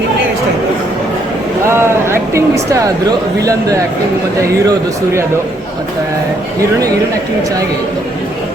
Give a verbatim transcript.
Acting ಇಷ್ಟ ಆದರೂ ವಿಲನ್ದು acting ಮತ್ತು ಹೀರೋದು ಸೂರ್ಯದು ಮತ್ತು ಹೀರೋನು ಹೀರೋನ್ ಆ್ಯಕ್ಟಿಂಗ್ ಚೆನ್ನಾಗೇ ಇತ್ತು.